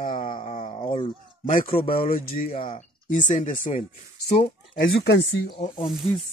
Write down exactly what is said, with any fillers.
uh, or microbiology uh, inside the soil. So as you can see on this